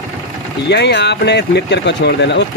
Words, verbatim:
यहीं आपने इस मिक्सचर को छोड़ देना। उस